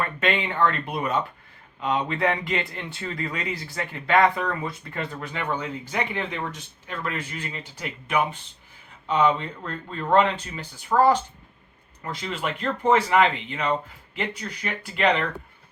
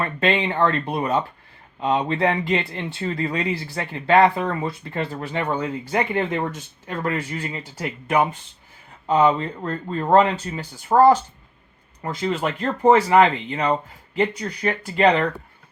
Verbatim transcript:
Bane already blew it up. Uh, we then get into the ladies' executive bathroom, which, because there was never a lady executive, they were just, everybody was using it to take dumps. Uh, we, we, we run into Missus Frost, where she was like, "You're Poison Ivy, you know, get your shit together."